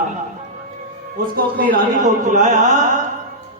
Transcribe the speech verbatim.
उसको अपनी रानी को खिलाया